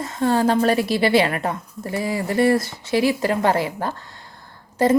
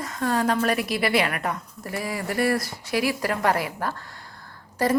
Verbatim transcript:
നമ്മളൊരു give away ആണ് കേട്ടോ. ഇതിൽ ഇതിൽ ശരി ഉത്തരം പറയണ്ട.